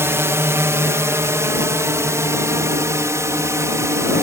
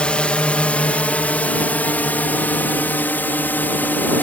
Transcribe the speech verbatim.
(no speech)